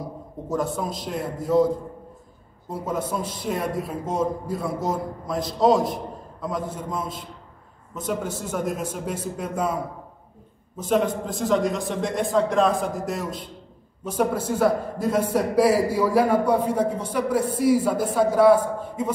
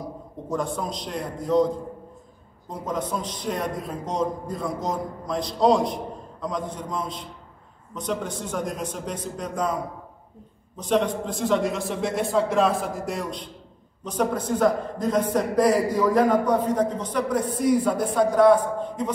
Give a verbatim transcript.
o coração cheio de ódio, com o coração cheio de rancor, de rancor. Mas hoje, amados irmãos, você precisa de receber esse perdão. Você precisa de receber essa graça de Deus. Você precisa de receber, de olhar na tua vida que você precisa dessa graça. Que você